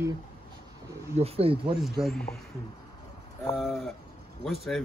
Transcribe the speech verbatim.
Your faith, what is driving your faith? Uh, what's driving